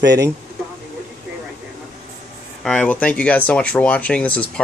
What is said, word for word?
Fading. Alright, well thank you guys so much for watching. This is part